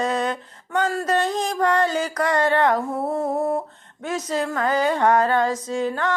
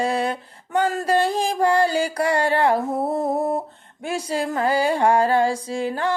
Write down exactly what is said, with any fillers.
मंद ही भल करहूँ विस्मय हरस ना